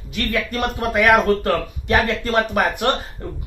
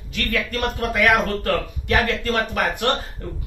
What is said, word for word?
जी व्यक्तिमत्व तयार होतं त्या व्यक्तिमत्वाचं